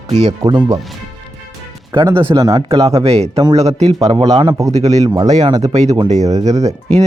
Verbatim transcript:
தாக்கிய குடும்பம். கடந்த சில நாட்களாகவே தமிழகத்தில் பரவலான பகுதிகளில் மழையானது பெய்து கொண்டே வருகிறது.